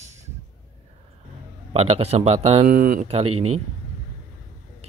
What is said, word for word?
Pada kesempatan kali ini